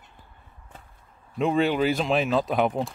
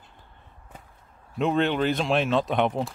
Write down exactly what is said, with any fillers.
No real reason why not to have one.